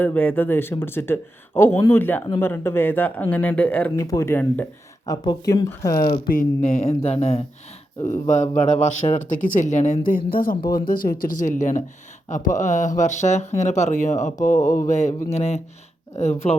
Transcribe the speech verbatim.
വേദ ദേഷ്യം പിടിച്ചിട്ട് ഓ ഒന്നുമില്ല എന്ന് പറഞ്ഞിട്ട് വേദ അങ്ങനെ ഇറങ്ങിപ്പോരുന്നുണ്ട്. അപ്പോഴേക്കും പിന്നെ എന്താണ് ഇവിടെ വർഷയുടെ അടുത്തേക്ക് ചെല്ലുകയാണ്. എന്ത് എന്താ സംഭവം എന്താ ചോദിച്ചിട്ട് ചെല്ലുകയാണ്. അപ്പോൾ വർഷ ഇങ്ങനെ പറയും. അപ്പോൾ ഇങ്ങനെ ഫ്ലവർ